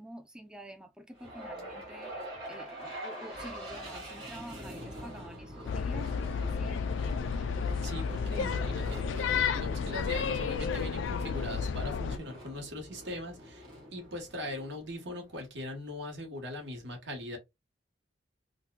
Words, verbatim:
como sin diadema, porque pues finalmente eh, o, o si los dejaban sin trabajar y les pagaban estos días. Sí, porque las diademas obviamente vienen configuradas para funcionar con nuestros sistemas y pues traer un audífono cualquiera no asegura la misma calidad.